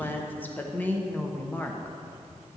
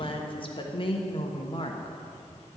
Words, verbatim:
glances but made no remark.